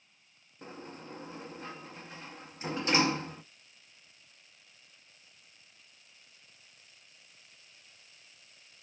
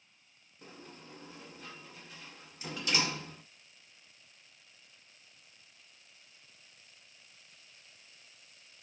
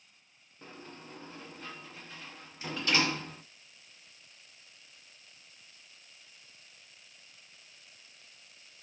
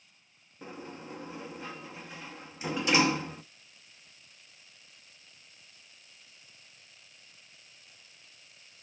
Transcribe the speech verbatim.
(no speech)